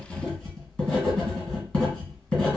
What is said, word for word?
(no speech)